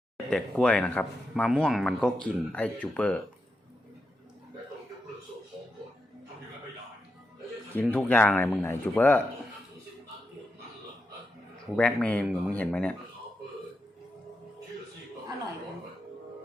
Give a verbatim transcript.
แต่กล้วยนะครับมะม่วงมันก็กินไอ้จูเปอร์กินทุกอย่างเลยมึงไหนจูเปอร์กูแบกเมย์มึงเห็นไหมเนี่ยอร่อย